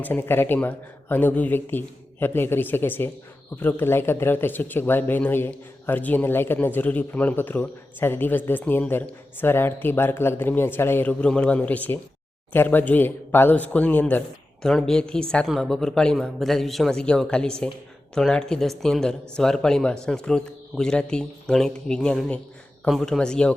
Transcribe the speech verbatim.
અને કરાટેમાં અનુભવી વ્યક્તિ એપ્લાય કરી શકે છે. ઉપરોક્ત લાયકાત ધરાવતા શિક્ષક ભાઈ બહેનોએ અરજી અને લાયકાતના જરૂરી પ્રમાણપત્રો સાથે દિવસ દસની અંદર સવારે આઠથી બાર કલાક દરમિયાન શાળાએ રૂબરૂ મળવાનું રહેશે. ત્યારબાદ જોઈએ પાલોલ સ્કૂલની અંદર ધોરણ બે થી સાતમાં બપોરપાળીમાં બધા જ વિષયોમાં જગ્યાઓ ખાલી છે. ધોરણ આઠથી દસની અંદર સવારપાળીમાં સંસ્કૃત, ગુજરાતી, ગણિત, વિજ્ઞાન અને કમ્પ્યુટરમાં જગ્યાઓ